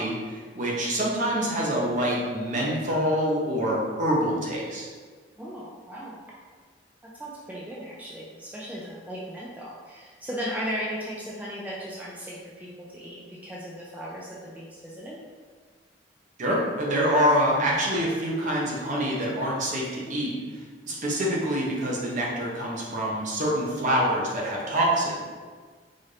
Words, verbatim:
which sometimes has a light menthol or herbal taste. Oh, wow. That sounds pretty good, actually, especially the light menthol. So then, are there any types of honey that just aren't safe for people to eat because of the flowers that the bees visited? Sure, but there are uh, actually a few kinds of honey that aren't safe to eat, specifically because the nectar comes from certain flowers that have toxin.